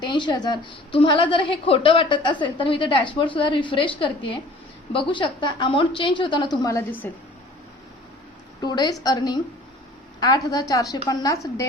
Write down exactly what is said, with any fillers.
एक्क्याऐंशी हजार. तुम्हाला जर हे खोटं वाटत असेल तर मी ते डॅशबोर्ड सुद्धा रिफ्रेश करते. बघू शकता अमाऊंट चेंज होताना तुम्हाला दिसेल. टुडेज अर्निंग आठ हजार चारशे पन्नास.